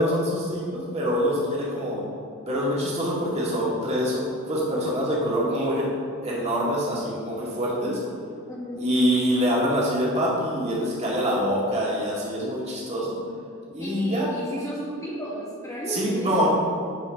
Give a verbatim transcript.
son sus libros, pero los quiere como, pero es muy chistoso porque son tres, pues, personas de color muy enormes, así como que fuertes, Ujú. y le hablan así de papi, y él les calla la boca, y así es muy chistoso. Y ya. ¿Y y si son sus tíos? ¿Extraños? Sí, no.